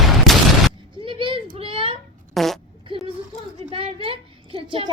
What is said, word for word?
Şimdi biz buraya kırmızı toz biber ve ketçap